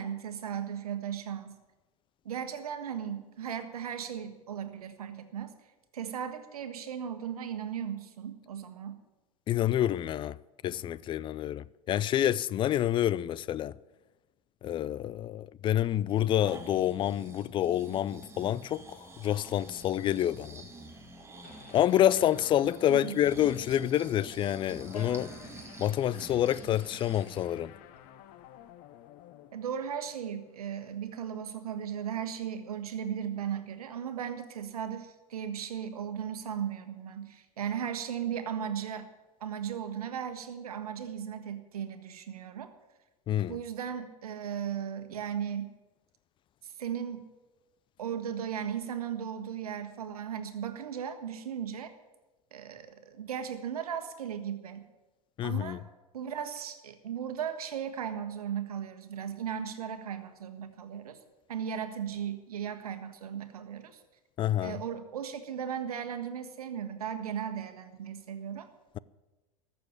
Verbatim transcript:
Yani tesadüf ya da şans. Gerçekten hani hayatta her şey olabilir fark etmez. Tesadüf diye bir şeyin olduğuna inanıyor musun o zaman? İnanıyorum ya. Kesinlikle inanıyorum. Yani şey açısından inanıyorum mesela. Ee, benim burada doğmam, burada olmam falan çok rastlantısal geliyor bana. Ama bu rastlantısallık da belki bir yerde ölçülebilirdir. Yani bunu matematiksel olarak tartışamam sanırım. E, Doğru, her şeyi e, bir kalıba sokabiliriz ya da her şey ölçülebilir bana göre, ama bence tesadüf diye bir şey olduğunu sanmıyorum ben. Yani her şeyin bir amacı amacı olduğuna ve her şeyin bir amaca hizmet ettiğini düşünüyorum. Bu Hmm. yüzden e, yani senin orada da, yani insanın doğduğu yer falan, hani şimdi bakınca düşününce e, gerçekten de rastgele gibi. Hı hı. Ama bu biraz e, burada şeye kaymak zorunda kalıyoruz, biraz inançlara kaymak zorunda kalıyoruz. Hani yaratıcıya kaymak zorunda kalıyoruz. E, Aha. o, o şekilde ben değerlendirmeyi sevmiyorum. Daha genel değerlendirmeyi seviyorum.